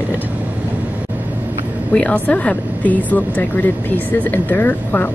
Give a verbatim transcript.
We also have these little decorative pieces, and they're quite